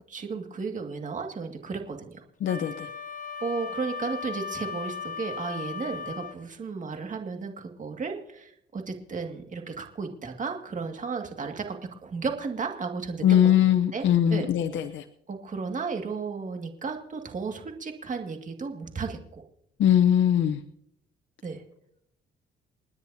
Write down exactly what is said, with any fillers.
지금 그 얘기가 왜 나와? 제가 인제 그랬거든요. 네네네. 어 그러니까는 또 이제 제 머릿속에 '아 얘는 내가 무슨 말을 하면은 그거를 어쨌든 이렇게 갖고 있다가 그런 상황에서 나를 약간 약간 공격한다.'라고 전 느꼈거든요 음 그때. 음 예. 네네네. 어 그러나 이러니까 또 더 솔직한 얘기도 못 하겠고. 음. 네.